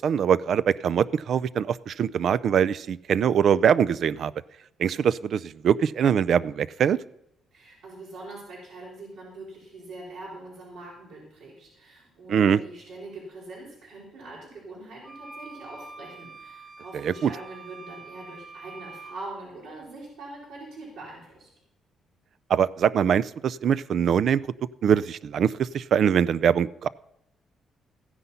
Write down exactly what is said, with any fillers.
Dann, aber gerade bei Klamotten kaufe ich dann oft bestimmte Marken, weil ich sie kenne oder Werbung gesehen habe. Denkst du, das würde sich wirklich ändern, wenn Werbung wegfällt? Also besonders bei Kleidung sieht man wirklich, wie sehr Werbung unser Markenbild prägt. Und Mhm. die ständige Präsenz könnten alte Gewohnheiten tatsächlich aufbrechen. Das wäre ja gut. Kaufentscheidungen würden dann eher durch eigene Erfahrungen oder sichtbare Qualität beeinflusst. Aber sag mal, meinst du, das Image von No-Name-Produkten würde sich langfristig verändern, wenn dann Werbung